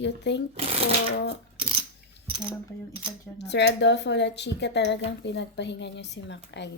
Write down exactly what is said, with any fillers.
You thank you po. Meron pa yung isa dyan. Na. Sir Adolfo La Chica, talagang pinagpahinga niyo si Mac Ay.